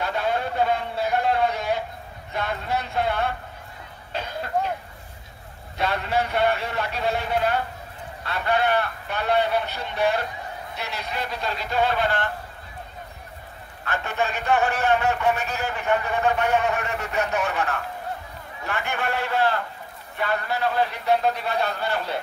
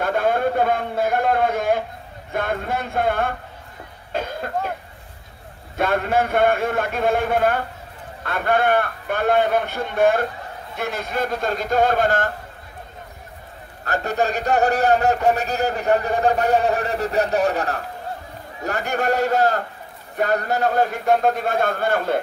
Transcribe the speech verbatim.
তাদারুক এবং মেঘালয়ের মাঝে জাজমেন্ট ছাড়া জাজমেন্ট ছাড়া কেউ লাঠি ফেলাইবে না। আপনারা ভালো এবং সুন্দর জিনিসে বিতর্কিত করবে না। আর বিতর্কিত করিয়া আমরা কমিটির বিশাল জগতের ভাই আমাকে বিভ্রান্ত করবে না। লাঠি ফেলাইবা জাজমেন্ট হলে সিদ্ধান্ত দিবা জাজমেন্ট হলে